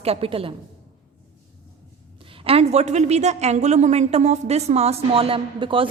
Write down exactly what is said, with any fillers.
capital M. And what will be the angular momentum of this mass small m? Because